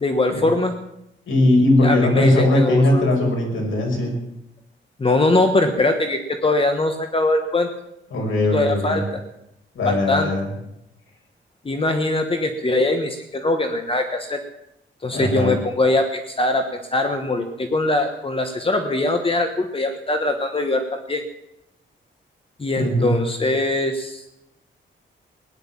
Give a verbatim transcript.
De igual forma, ¿Y, y por a qué mí no me pensó dicen que hago pequeño ante la consulta. superintendencia? No, no, no, pero espérate, que, que todavía no se acaba el cuento. Ok, ok, Todavía ok. falta, Dale, dale, bastante. dale. Imagínate que estoy allá y me dicen que no, que no hay nada que hacer. Entonces yo me Ajá. pongo ahí a pensar, a pensar, me molesté con la, con la asesora, pero ella no tenía la culpa, ella me estaba tratando de ayudar también. Y Ujú. entonces